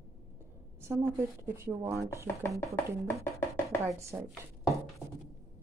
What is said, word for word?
Some of it, if you want, you can put in the right side.